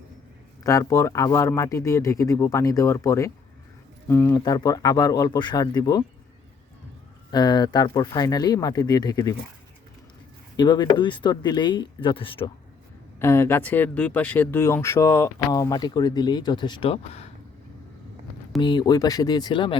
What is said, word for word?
তারপর আবার মাটি দিয়ে ঢেকে দিব পানি দেওয়ার পরে। তারপর আবার অল্প সার দিব, তারপর ফাইনালি মাটি দিয়ে ঢেকে দিব। এভাবে দুই স্তর দিলেই যথেষ্ট। গাছের দুই পাশে দুই অংশ মাটি করে দিলেই যথেষ্ট। আমি ওই পাশে দিয়েছিলাম,